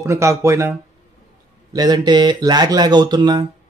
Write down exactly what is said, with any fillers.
open కాకపోయినా, లేదంటే lag lag అవుతున్నా